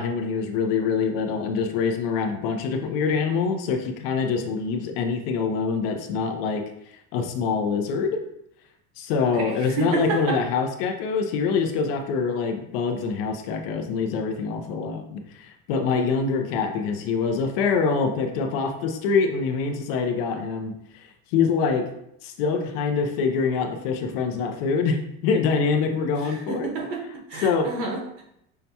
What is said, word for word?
when he was really, really little and just raised him around a bunch of different weird animals, so he kind of just leaves anything alone that's not like a small lizard. So okay. It's not like one of the house geckos. He really just goes after like bugs and house geckos and leaves everything else alone. But my younger cat, because he was a feral, picked up off the street when the Humane Society got him, he's like still kind of figuring out the fish are friends, not food dynamic we're going for. So uh-huh.